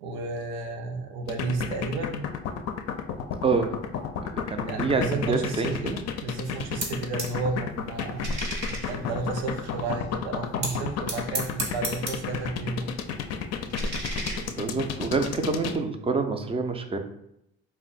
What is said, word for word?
و... وباريس تقريبا. اه كان ليه عايزين دقيقة تسعين. بالذات ماتش السيتي ده اللي هو كان كان تلاتة صفر وبعد كده أربعة صفر وبعد كده بعد ما فاز تلاتة اتنين. بالظبط، وغير كده برضه الكرة المصرية مش كده.